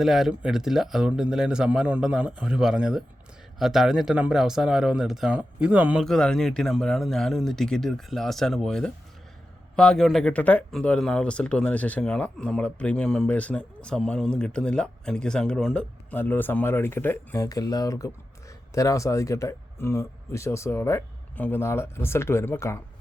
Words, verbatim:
ഇന്നലെ ആരും എടുത്തില്ല, അതുകൊണ്ട് ഇന്നലെ അതിൻ്റെ സമ്മാനം ഉണ്ടെന്നാണ് അവർ പറഞ്ഞത്. ആ തഴഞ്ഞിട്ട നമ്പർ അവസാനം ആരോ ഒന്ന് എടുത്തതാണ്. ഇത് നമ്മൾക്ക് തഴഞ്ഞ് കിട്ടിയ നമ്പറാണ്. ഞാനും ഇന്ന് ടിക്കറ്റ് എടുക്കാൻ ലാസ്റ്റാണ് പോയത്. ഭാഗ്യം ഉണ്ടെങ്കിൽ കിട്ടട്ടെ. എന്തായാലും നാളെ റിസൾട്ട് വന്നതിന് ശേഷം കാണാം. നമ്മുടെ പ്രീമിയം മെമ്പേഴ്സിന് സമ്മാനമൊന്നും കിട്ടുന്നില്ല. എനിക്ക് സങ്കടമുണ്ട്. നല്ലൊരു സമ്മാനം അടിക്കട്ടെ, നിങ്ങൾക്ക് എല്ലാവർക്കും തരാൻ സാധിക്കട്ടെ എന്ന് വിശ്വാസത്തോടെ നമുക്ക് നാളെ റിസൾട്ട് വരുമ്പോൾ കാണാം.